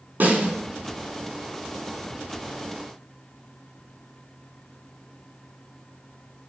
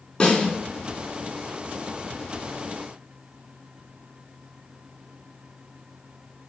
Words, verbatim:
(no speech)